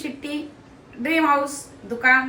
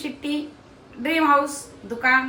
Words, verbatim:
शिट्टी dream house दुकान